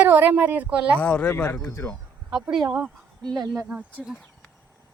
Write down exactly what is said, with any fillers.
ஒரே மாதிரி இருக்கும்ல? ஒரே மாதிரி இருக்கும். அப்படியா? இல்ல இல்ல நான் வச்சிருக்கேன்.